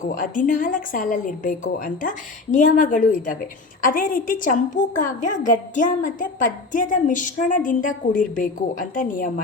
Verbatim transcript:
ಹದಿನಾಲ್ಕು ಸಾಲಲ್ಲಿರಬೇಕು ಅಂತ ನಿಯಮಗಳು ಇದ್ದಾವೆ. ಅದೇ ರೀತಿ ಚಂಪೂ ಕಾವ್ಯ ಗದ್ಯ ಮತ್ತು ಪದ್ಯದ ಮಿಶ್ರಣದಿಂದ ಕೂಡಿರಬೇಕು ಅಂತ ನಿಯಮ